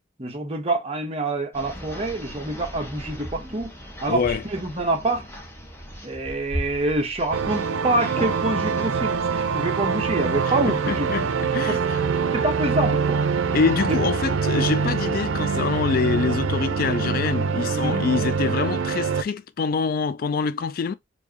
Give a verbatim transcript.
Le genre de gars à aimer aller à la forêt, le genre de gars à bouger de partout, alors que je Ouais. suis dans un appart et je te raconte pas à quel point j'ai grossi parce que je pouvais pas bouger, il n'y avait pas où bouger. C'est pas faisable, quoi. Et du coup, en fait, j'ai pas d'idée concernant les, les autorités algériennes. Ils sont, ils étaient vraiment très stricts pendant, pendant le confinement?